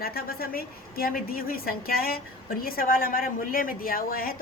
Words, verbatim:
था बस हमें कि हमें दी हुई संख्या है और ये सवाल हमारा मूल्य में दिया हुआ है। तो